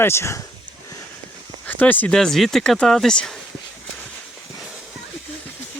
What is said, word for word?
Хтось іде звідти кататись.